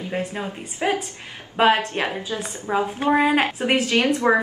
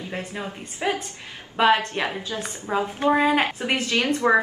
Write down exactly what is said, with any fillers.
You guys know if these fit, but yeah, they're just Ralph Lauren. So these jeans were